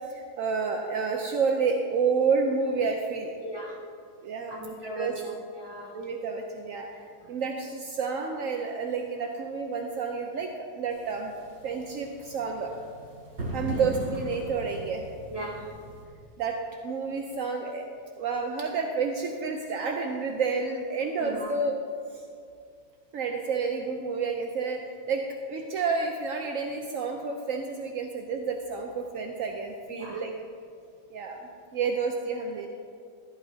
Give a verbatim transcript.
uh, uh, surely old movie I feel. Yeah. Yeah, Amitabh because Bachchan. Yeah. Amitabh Bachchan, yeah. In that song, I, like in that movie, one song is like that um, friendship song. Hum dosti nahi todenge. Yeah. That movie song, eh, wow, how that friendship will start and then end also. That is a very good movie, I guess. Uh, Like, which, uh, if not get any song for friends, we can suggest that song for friends, I guess. Feel Yeah. like, yeah. Ye dosti hum de.